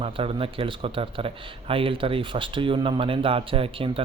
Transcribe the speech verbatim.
ಮಾತಾಡೋದನ್ನ ಕೇಳಿಸ್ಕೊತಾ ಇರ್ತಾರೆ. ಹಾಗೆ ಹೇಳ್ತಾರೆ, ಈ ಫಸ್ಟು ಇವ್ನು ನಮ್ಮ ಮನೆಯಿಂದ ಆಚೆ ಹಾಕಿ ಅಂತ